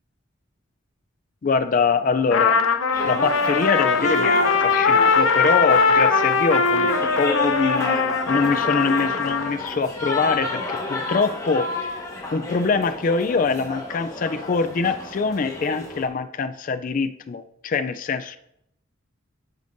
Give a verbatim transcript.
Guarda, allora, la batteria devo dire che ho scelto, però grazie a Dio ho poco di- non mi sono nemmeno sono messo a provare perché purtroppo un problema che ho io è la mancanza di coordinazione e anche la mancanza di ritmo, cioè nel senso